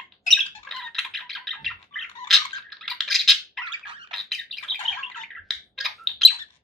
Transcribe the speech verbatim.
(no speech)